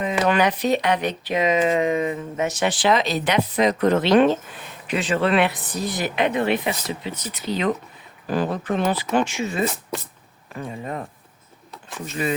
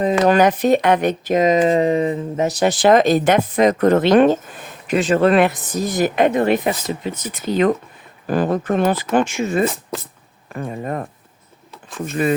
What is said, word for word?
Euh, on a fait avec euh, bah, Chacha et Daf Coloring, que je remercie. J'ai adoré faire ce petit trio. On recommence quand tu veux. Voilà. Faut que je le